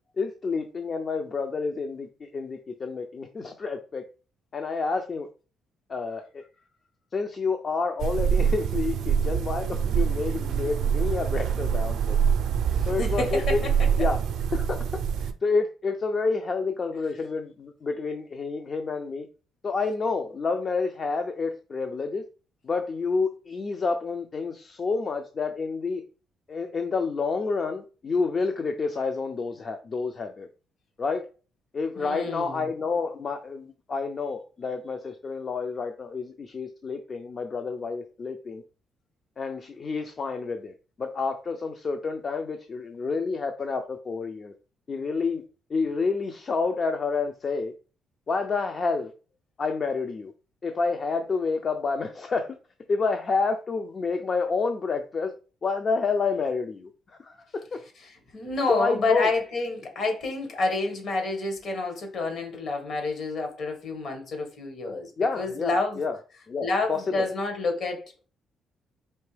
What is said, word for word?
is sleeping and my brother is in the in the kitchen making his breakfast. And I asked him, uh, since you are already in the kitchen, why don't you make, make me a breakfast also? So it was it, it yeah. So it, it's a very healthy conversation with, between him, him and me. So I know love marriage have its privileges, but you ease up on things so much that in the in, in the long run you will criticize on those ha- those habits, right? If right now I Hmm. know my I know that my sister-in-law is right now is she is sleeping, my brother's wife is sleeping, and she, he is fine with it. But after some certain time, which really happened after four years, he really he really shout at her and say, "Why the hell I married you? If I had to wake up by myself, if I have to make my own breakfast, why the hell I married you?" So I No, but know. I think I think arranged marriages can also turn into love marriages after a few months or a few years, Yeah, because yeah, love yeah, yeah. love does Possible. not look at